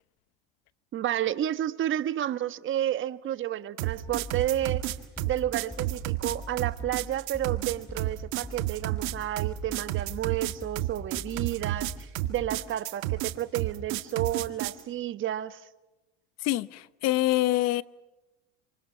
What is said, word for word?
Vale, y esos tours, digamos, eh, incluye, bueno, el transporte de, del lugar específico a la playa, pero dentro de ese paquete, digamos, hay temas de almuerzos o bebidas, de las carpas que te protegen del sol, las sillas. Sí, eh,